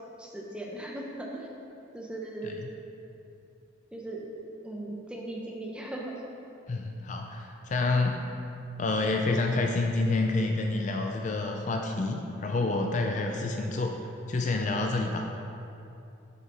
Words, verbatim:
实践，就是对，就是嗯，尽力尽力。嗯，好，这样呃也非常开心今天可以跟你聊这个话题，然后我待会还有事情做，就先聊到这里吧。